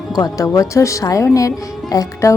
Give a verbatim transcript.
গত বছর সায়নের একটাও